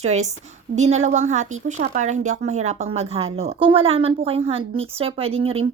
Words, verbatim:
mixtures, dinalawang hati ko siya para hindi ako mahirapang maghalo. Kung wala naman po kayong hand mixer, pwede nyo rin